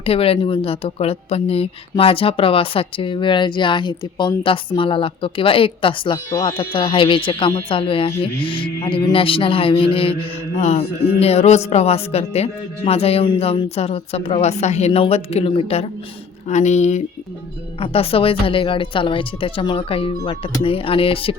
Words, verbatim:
कुठे वेळ निघून जातो कळत पण नाही. माझ्या प्रवासाची वेळ जी आहे ती पाऊण तास मला लागतो किंवा एक तास लागतो. आता तर हायवेचे कामं चालू आहे आणि मी नॅशनल हायवेने रोज प्रवास करते. माझा येऊन जाऊनचा रोजचा प्रवास आहे नव्वद किलोमीटर आणि आता सवय झाली गाडी चालवायची त्याच्यामुळं काही वाटत नाही. आणि शिक